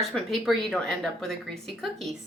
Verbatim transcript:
parchment paper, you don't end up with a greasy cookies.